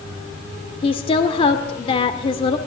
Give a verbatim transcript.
He still hoped that his little